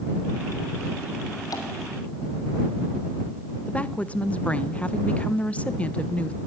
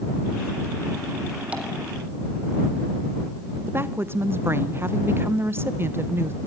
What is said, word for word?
The backwoodsman's brain, having become the recipient of new